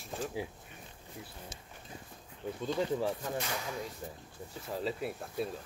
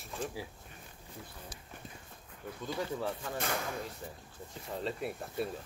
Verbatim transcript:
진짜요? 예. 여기 있어요. 여기 구두 벨트만 타는 사람 한 명 있어요. 차 랩핑이 딱 된 거.